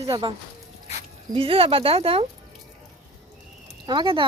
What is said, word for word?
যাবা ভিজে যাবা দাও দাও আমাকে দাও